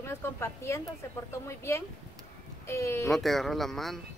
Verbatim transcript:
Estuvimos compartiendo, se portó muy bien. Eh, ¿No te agarró la mano?